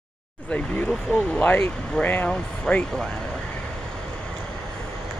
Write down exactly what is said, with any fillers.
This is a beautiful light brown Freightliner.